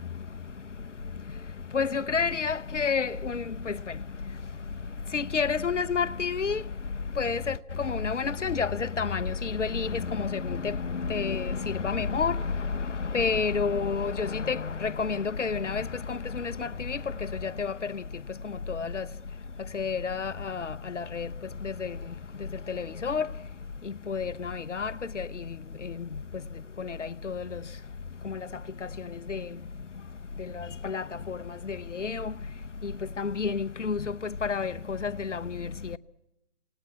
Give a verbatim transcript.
Pues yo creería que, un, pues bueno, si quieres un Smart T V, puede ser como una buena opción, ya pues el tamaño si lo eliges como según te, te sirva mejor, pero yo sí te recomiendo que de una vez pues compres un Smart T V, porque eso ya te va a permitir pues como todas las, acceder a, a, a la red pues desde el, desde el televisor y poder navegar pues y, y eh, pues poner ahí todos los, como las aplicaciones de de las plataformas de video, y pues también incluso pues para ver cosas de la universidad.